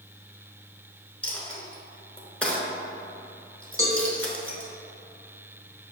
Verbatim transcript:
(no speech)